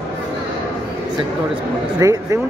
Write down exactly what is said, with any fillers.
Sectores. De, de un